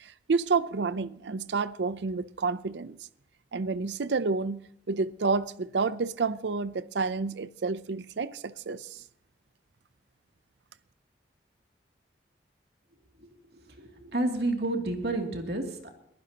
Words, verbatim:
You stop running and start walking with confidence. And when you sit alone with your thoughts without discomfort, that silence itself feels like success. As we go deeper into this,